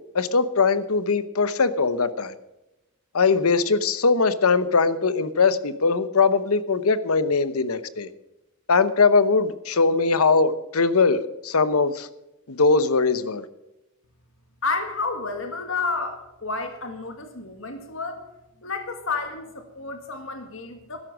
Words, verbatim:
I stopped trying to be perfect all the time. I wasted so much time trying to impress people who probably forget my name the next day. Time travel would show me how trivial some of those worries were. And how valuable the quiet, unnoticed moments were, like the silent support someone gave, the